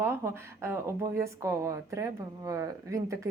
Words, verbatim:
увагу, обов'язково треба. Він такий